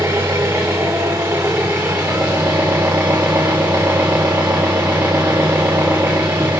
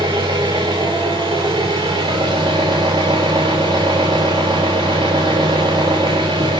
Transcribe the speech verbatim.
(no speech)